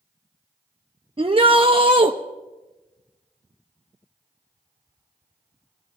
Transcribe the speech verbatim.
No!